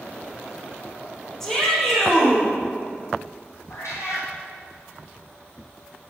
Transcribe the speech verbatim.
Damn you!